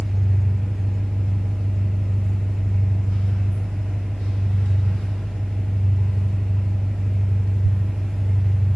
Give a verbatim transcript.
(no speech)